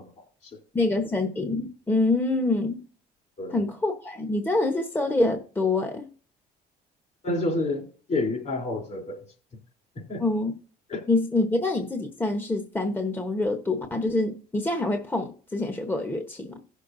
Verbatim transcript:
是那个声音，嗯，对，很酷哎，你真的是涉猎的多哎，但是就是业余爱好者本身。嗯，你你觉得你自己算是三分钟热度吗？就是你现在还会碰之前学过的乐器吗？